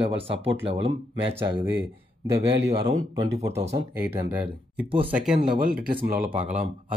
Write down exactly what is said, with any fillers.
Level support லெவலும் match ஆகுது. இந்த value around twenty four thousand eight hundred. இப்போ second level retracement லெவலில் பார்க்கலாம்.